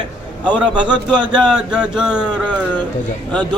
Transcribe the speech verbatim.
ಅವರ ಭಗವದ್ಗೀತಾ